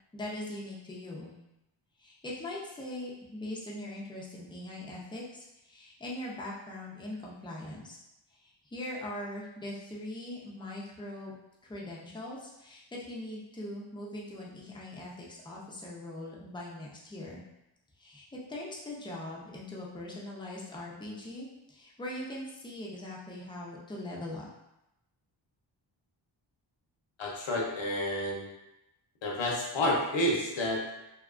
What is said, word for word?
that is unique to you. It might say, based on your interest in A I ethics and your background in compliance. Here are the three micro credentials that you need to move into an A I ethics officer role by next year. It turns the job into a personalized R P G where you can see exactly how to level up. That's right. And the best part is that